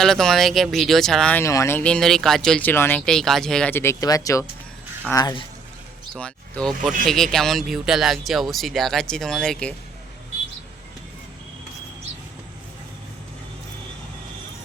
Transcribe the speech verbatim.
তাহলে তোমাদেরকে ভিডিও ছাড়া হয়নি, অনেক দিন ধরেই কাজ চলছিল, অনেকটাই কাজ হয়ে গেছে দেখতে পাচ্ছ। আর তোমার তো ওপর থেকে কেমন ভিউটা লাগছে অবশ্যই দেখাচ্ছি তোমাদেরকে।